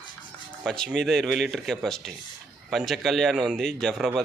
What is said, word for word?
పచ్చి మీద ఇరవై లీటర్ కెపాసిటీ. పంచకళ్యాణ్ ఉంది, జఫరాబాద్